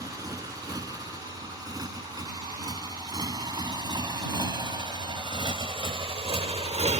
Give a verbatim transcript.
(no speech)